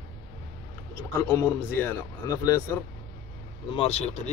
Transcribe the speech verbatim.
وتبقى الامور مزيانه. هنا في اليسر المارشي القديم.